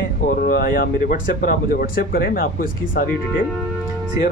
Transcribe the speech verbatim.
और या मेरे व्हाट्सएप पर आप मुझे व्हाट्सएप करें, मैं आपको इसकी सारी डिटेल शेयर